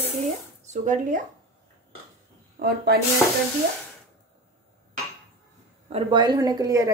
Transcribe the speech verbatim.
के लिए शुगर लिया और पानी ऐड कर दिया और बॉईल होने के लिए